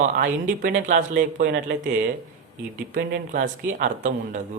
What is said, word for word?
ఆ independent class లేకపోయినట్లయితే ఈ డిపెండెంట్ క్లాస్కి అర్థం ఉండదు.